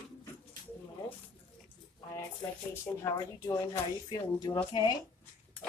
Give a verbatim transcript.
Yes. I asked my patient, how are you doing? How are you feeling? Doing okay?